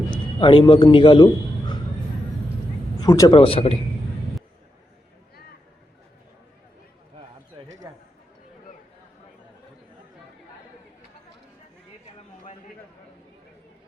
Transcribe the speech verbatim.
आणि मग निघालो पुढच्या प्रवासाकडे.